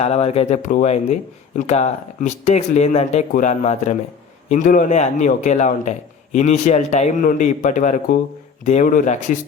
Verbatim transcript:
చాలా వరకు అయితే ప్రూవ్ అయింది. ఇంకా మిస్టేక్స్ లేదంటే ఖురాన్ మాత్రమే. ఇందులోనే అన్నీ ఒకేలా ఉంటాయి. ఇనీషియల్ టైం నుండి ఇప్పటి వరకు దేవుడు రక్షిస్తూ